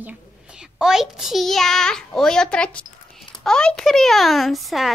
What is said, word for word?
Oi, tia. Oi, outra tia. Oi, criança.